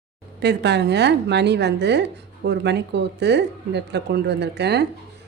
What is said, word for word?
இது பாருங்கள், மணி வந்து ஒரு மணி கோத்து இந்த இடத்துல கொண்டு வந்திருக்கேன்.